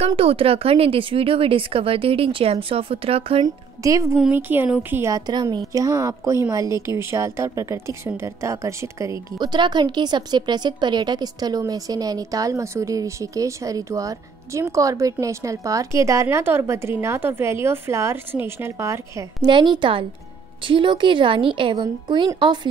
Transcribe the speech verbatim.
Welcome to Uttarakhand. In this video we discover the hidden gems of Uttarakhand. देवभूमि की अनोखी यात्रा में यहाँ आपको हिमालय की विशालता और प्राकृतिक सुंदरता आकर्षित करेगी। उत्तराखंड की सबसे प्रसिद्ध पर्यटक स्थलों में से Nainital, Mussoorie, Rishikesh, Haridwar, Jim Corbett national park, Kedarnath और बद्रीनाथ और valley of flowers national park है। नैनीताल झीलों की रानी एवं क्वीन ऑफ